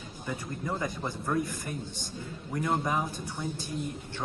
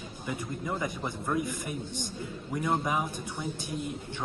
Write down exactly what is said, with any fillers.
but we know that it was very famous. We know about twenty